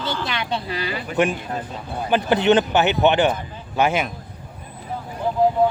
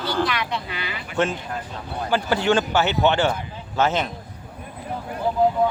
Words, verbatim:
นี่จ่าไปหาเพิ่นมันมันอยู่ในป่าเฮ็ดเพาะเด้อหลายแห่ง